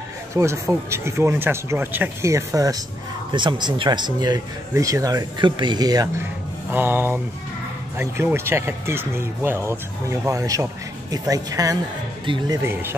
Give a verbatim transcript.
It's always a thought, if you're on International Drive, check here first. If there's something interesting you, at least you know it could be here. Um, and you can always check at Disney World when you're buying a shop if they can deliver here.